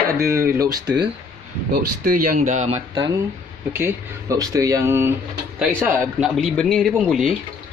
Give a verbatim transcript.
Ada lobster, lobster yang dah matang. Okey, lobster yang tak kisah nak beli benih dia pun boleh.